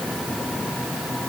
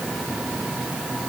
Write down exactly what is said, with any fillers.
(no speech)